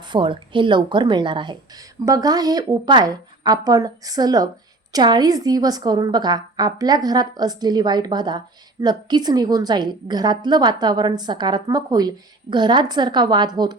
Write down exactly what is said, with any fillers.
फळ हे लवकर मिळणार आहे. बघा, हे उपाय आपण सलग चाळीस दिवस करून बघा. आपल्या घरात असलेली वाईट बाधा नक्कीच निघून जाईल. घरातलं वातावरण सकारात्मक होईल. घरात जर का वाद होत